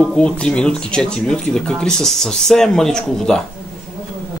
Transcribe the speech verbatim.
около три минутки, четири минутки да къкри с съвсем мъничко вода.